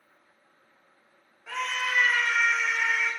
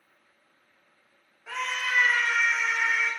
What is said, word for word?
(no speech)